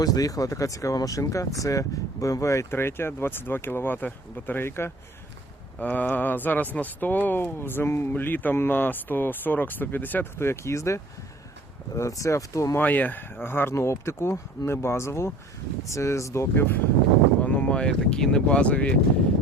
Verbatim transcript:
Ось доїхала така цікава машинка, це бі ем дабл ю ай три, двадцять два кіловата батарейка. А, зараз на сто, зим, літом на сто сорок - сто п'ятдесят, хто як їздить. Це авто має гарну оптику, не базову, це з допів. Воно має такі небазові